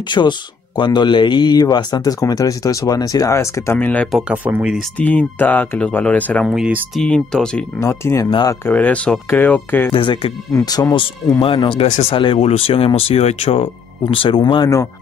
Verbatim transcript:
Muchos, cuando leí bastantes comentarios y todo eso, van a decir, ah, es que también la época fue muy distinta, que los valores eran muy distintos, y no tiene nada que ver eso. Creo que desde que somos humanos, gracias a la evolución hemos sido hecho un ser humano.